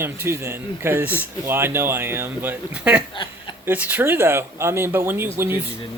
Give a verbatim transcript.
I am too then, because, well, I know I am, but it's true though. I mean, but when you, when you,